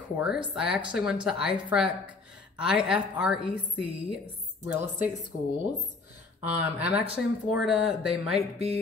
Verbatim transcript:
course. I actually went to I F R E C, I F R E C real estate schools. Um, I'm actually in Florida. They might be